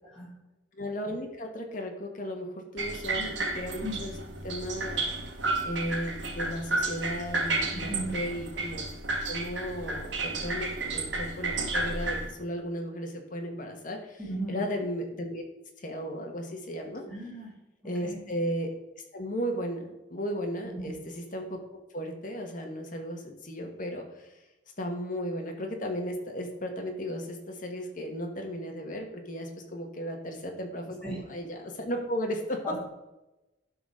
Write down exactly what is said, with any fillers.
Ah, la única otra que recuerdo que a lo mejor tuvo su auge porque era mucho este tema, eh, de la sociedad y la fe y como cómo controlan el cuerpo, la fertilidad y que solo algunas mujeres se pueden embarazar, Ujú. era The M The Handmaid's Tale o algo así se llama. Ah, okey. Este, está muy buena, muy buena, Ujú. este, sí está un poco fuerte, o sea, no es algo sencillo, pero está muy buena. Creo que también esta es pero también te digo, es estas series que no terminé de ver, porque ya después como que la tercera temporada fue como: Sí. "Ay, ya, o sea, no puedo ver esto".